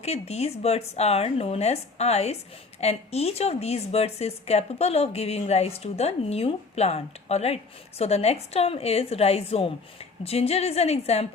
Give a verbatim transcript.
Okay, these birds are known as eyes, and each of these birds is capable of giving rise to the new plant. Alright, so the next term is rhizome. Ginger is an example